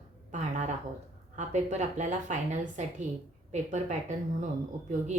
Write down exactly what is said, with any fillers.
पाहणार आहोत. हा पेपर आपल्याला फायनलसाठी पेपर पॅटर्न म्हणून उपयोगी